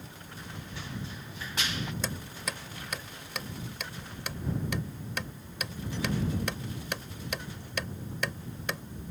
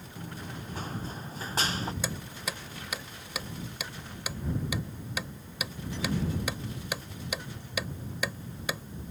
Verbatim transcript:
(no speech)